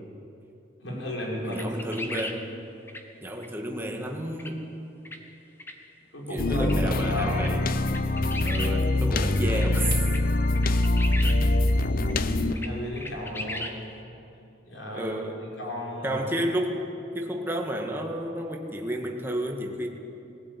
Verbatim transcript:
Minh Ưng này mình không bình thường đam mê. Nhậu bình thường đam mê lắm. Cuối cùng tới cái đầu mà này. Tôi cũng phải về. Ừ. Không chứ lúc cái khúc đó mà nó nó chỉ Nguyên Minh Thư nhiều khi